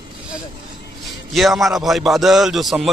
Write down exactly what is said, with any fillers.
ये हमारा भाई बादल जो